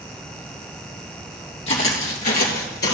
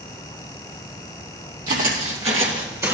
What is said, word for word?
(no speech)